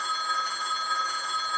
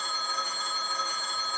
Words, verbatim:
(no speech)